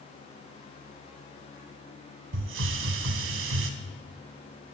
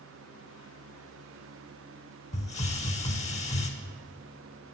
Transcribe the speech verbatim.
(no speech)